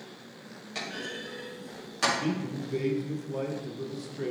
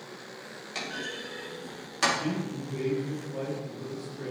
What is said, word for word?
Veio muito mais